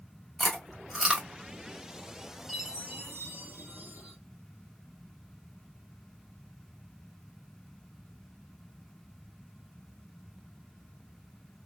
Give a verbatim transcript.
(no speech)